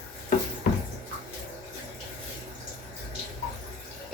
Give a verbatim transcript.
(no speech)